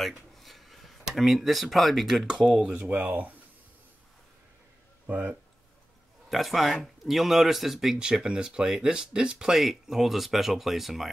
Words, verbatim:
Like, I mean, this would probably be good cold as well. But that's fine. You'll notice this big chip in this plate. This this plate holds a special place in my